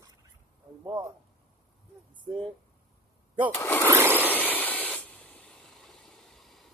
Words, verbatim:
One, set, go.